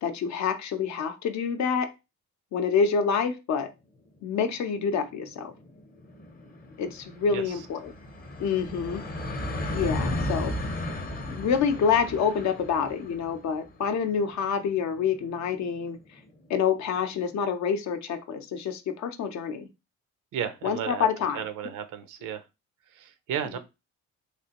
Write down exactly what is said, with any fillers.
that you actually have to do that when it is your life, but make sure you do that for yourself. It's really Yes. important. Mhm. Yeah, so really glad you opened up about it, you know, but finding a new hobby or reigniting an old passion is not a race or a checklist. It's just your personal journey, Yeah, and one let it step at a happen time. kind of when it happens. Yeah. Yeah, no,